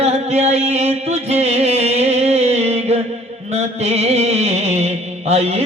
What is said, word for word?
आई तुझे ग न ते आई